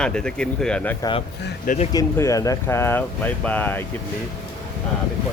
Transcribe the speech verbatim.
เดี๋ยวจะกินเผื่อนะครับเดี๋ยวจะกินเผื่อนะครับบ๊ายบายคลิปนี้อ่าเป็นคน